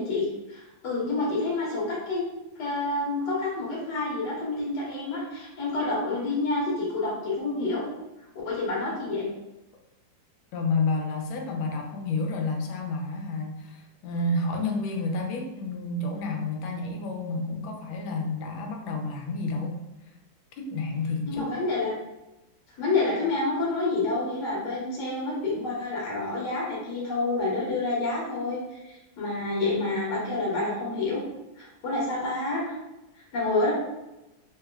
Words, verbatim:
Chị. Ừ, nhưng mà chị thấy mai số cắt cái ca có cắt một cái file gì đó thông tin cho em á, em coi đọc đi nha, chứ chị cũng đọc chị cũng không hiểu. Ủa chị bảo nói gì vậy? Rồi mà bà là sếp mà bà đọc không hiểu rồi làm sao mà hả, ờ, hỏi nhân viên người ta biết ừ, chỗ nào mà người ta nhảy vô, mà cũng có phải là đã bắt đầu làm gì đâu. Kiếp nạn thiệt Nhưng mà chứ. vấn đề là vấn đề là cái mail không có nói gì đâu, chỉ là bên sale nói chuyện qua lại rồi hỏi giá này kia thôi, và nó đưa ra giá thôi. Mà vậy mà bà kêu là bà đọc không hiểu. Bữa nay sao ta? Là ngồi đó